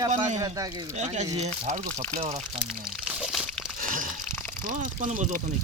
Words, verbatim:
झाड को सप्लाय हो रहा है तो पण बजवता नाही